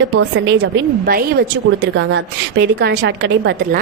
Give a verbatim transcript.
Percentage அப்படின்னு by வச்சு கொடுத்துருக்காங்க. இப்போ இதுக்கான ஷார்ட்கட்டையும் பார்த்துடலாம்.